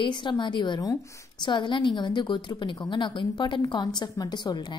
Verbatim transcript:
பேசுகிற மாதிரி வரும். ஸோ அதெல்லாம் நீங்கள் வந்து கோ த்ரூ பண்ணிக்கோங்க. நான் இம்பார்ட்டன்ட் கான்செப்ட் மட்டும் சொல்கிறேன்.